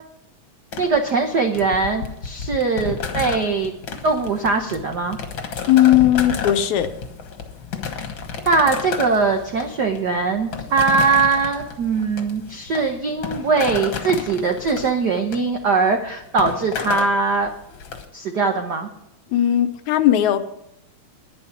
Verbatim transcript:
这个潜水员是被动物杀死的吗？嗯，不是。那这个潜水员他嗯是因为自己的自身原因而导致他死掉的吗？嗯，他没有